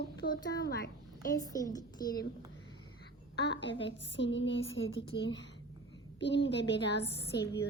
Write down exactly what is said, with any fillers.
Doktordan var. En sevdiklerim. Aa evet, senin en sevdiklerin. Benim de biraz seviyorum.